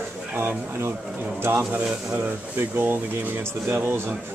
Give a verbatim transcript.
Um, I know, you know Dom had a, had a big goal in the game against the Devils, and